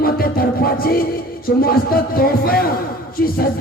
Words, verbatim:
मते तरफाची समस्त तोफाची